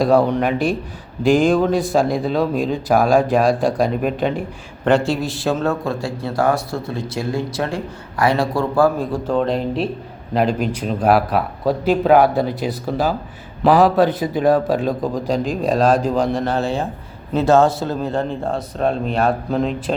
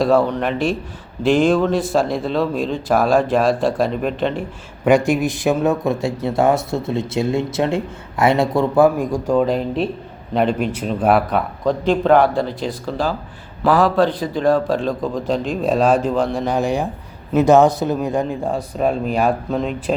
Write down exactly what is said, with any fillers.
జాగ్రత్తగా ఉండండి. దేవుని సన్నిధిలో మీరు చాలా జాగ్రత్త కనిపెట్టండి. ప్రతి విషయంలో కృతజ్ఞతాస్తుతులు చెల్లించండి. ఆయన కృప మీకు తోడైండి నడిపించునుగాక. కొద్ది ప్రార్థన చేసుకుందాం. మహాపరిశుద్ధుడ పరలోకపు తండ్రి, వేలాది వందనాలయ. నీ దాసుల మీద నీ దాసురాలు మీ ఆత్మను ఇచ్చండి.